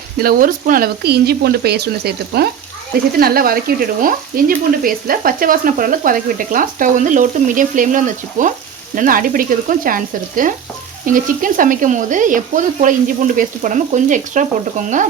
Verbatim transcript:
இதில் ஒரு ஸ்பூன் அளவுக்கு இஞ்சி பூண்டு பேஸ்ட் வந்து சேர்த்துப்போம். இதை சேர்த்து நல்லா வதக்கி விட்டுடுவோம். இஞ்சி பூண்டு பேஸ்ட்டில் பச்சை வாசனை போகிற அளவுக்கு வதக்கி விட்டுக்கலாம். ஸ்டவ் வந்து லோ டு மீடியம் ஃப்ளேமில் வந்து வச்சுப்போம். இல்லைன்னா அடிப்பிடிக்கிறதுக்கும் சான்ஸ் இருக்குது. நீங்கள் சிக்கன் சமைக்கும் போது எப்போதும் போல் இஞ்சி பூண்டு பேஸ்ட்டு போடாமல் கொஞ்சம் எக்ஸ்ட்ரா போட்டுக்கோங்க.